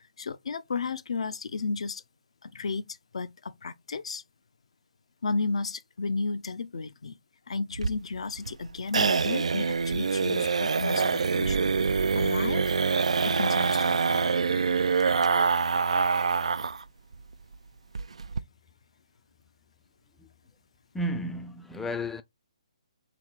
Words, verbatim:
So, you know, perhaps curiosity isn't just a trait but a practice, one we must renew deliberately. And choosing curiosity again and again can actually change what makes information alive and interesting. Hmm. Well,